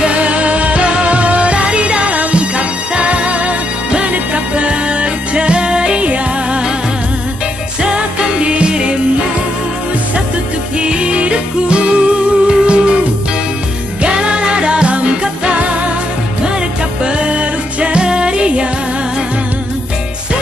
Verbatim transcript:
Gelora di dalam kata, menetap berceria, seakan dirimu setutup hidupku. Gelora dalam kata, menetap berceria.